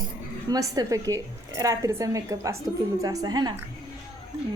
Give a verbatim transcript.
मस्तपैकी रात्रीचा मेकअप असतो पिलूचा असा है ना.